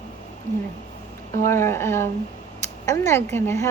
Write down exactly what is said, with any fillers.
you know, or um, I'm not gonna have